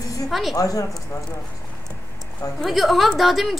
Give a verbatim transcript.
Hani? Ağacın arkasında, ağacın arkasında. Aha, aha daha demin